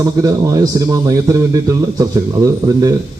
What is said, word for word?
സമഗ്രമായ സിനിമാ നയത്തിന് വേണ്ടിയിട്ടുള്ള ചർച്ചകൾ, അത് അതിൻ്റെ